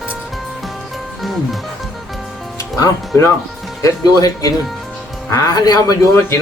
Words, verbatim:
เอาพี่น้องเฮ็ดอยู่เฮ็ดกินหาแนวมาอยู่มากิน